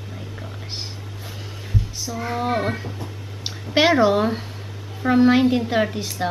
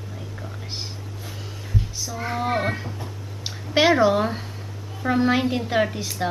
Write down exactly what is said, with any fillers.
my gosh. So, pero, from nineteen thirties daw,